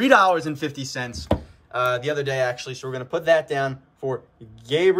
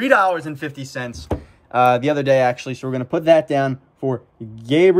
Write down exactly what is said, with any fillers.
three dollars and fifty cents uh, the other day, actually. So we're going to put that down for Gabriel.